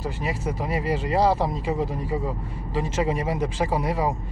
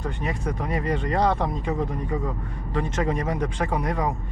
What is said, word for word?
ktoś nie chce, to nie wierzy. Ja tam nikogo do nikogo, do niczego nie będę przekonywał.